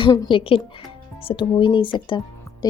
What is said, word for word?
लेकिन ऐसा तो हो ही नहीं सकता। तो